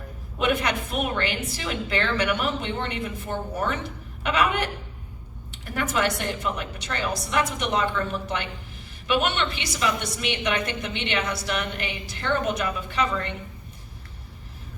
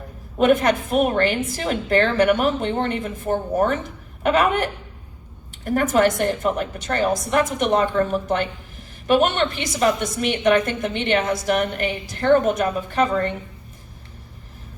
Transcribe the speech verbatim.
would have had full rains to, and bare minimum, we weren't even forewarned about it. And that's why I say it felt like betrayal. So that's what the locker room looked like. But one more piece about this meet that I think the media has done a terrible job of covering